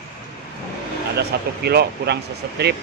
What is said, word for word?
Ada satu kilo kurang sesetrip.